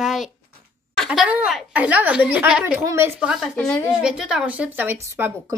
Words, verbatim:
Bye. Attends, là, on a donné un peu trop, mais c'est pas grave parce que je, je vais tout arranger ça, puis ça va être super beau. Comme